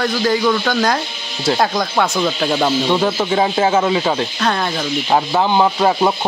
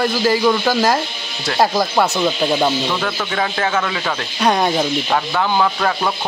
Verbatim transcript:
যদি এই গরুটা নেয় এক লাখ পাঁচ হাজার টাকা দাম নেবে। দুধের তো গ্যারান্টি এগারো লিটারে। হ্যাঁ এগারো লিটার, আর দাম মাত্র এক লক্ষ